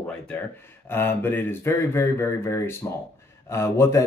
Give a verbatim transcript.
right there, um, but it is very, very, very, very small. Uh, what that